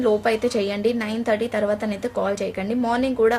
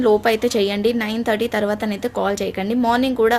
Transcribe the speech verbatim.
లోపు అయితే చేయండి. నైన్ థర్టీ తర్వాతనైతే కాల్ చేయకండి. మార్నింగ్ కూడా